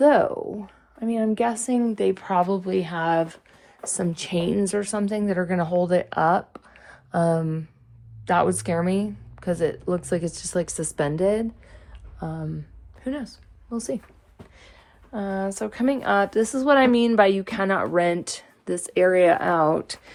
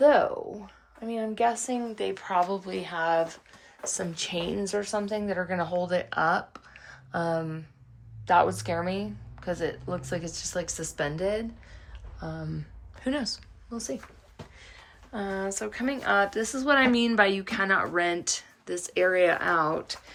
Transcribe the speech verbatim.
So, I mean, I'm guessing they probably have some chains or something that are going to hold it up. Um, that would scare me because it looks like it's just like suspended. Um, who knows? We'll see. Uh, so coming up, this is what I mean by you cannot rent this area out.